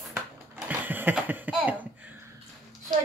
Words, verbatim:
Oh.